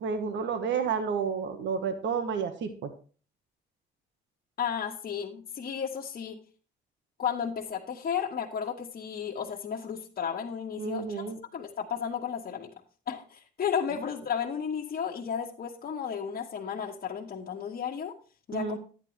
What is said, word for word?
pues uno lo deja, lo, lo retoma y así pues. Ah, sí, sí, eso sí. Cuando empecé a tejer, me acuerdo que sí, o sea, sí me frustraba en un inicio. Chance es Ujú. lo que me está pasando con la cerámica. Pero me frustraba en un inicio y ya después como de una semana de estarlo intentando diario, ya como, Ujú.